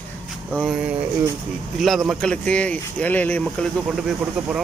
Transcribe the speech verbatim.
இல்லாத மக்களுக்கு, ஏழை எளிய மக்களுக்கு கொண்டு போய் கொடுக்க போகிறோம்.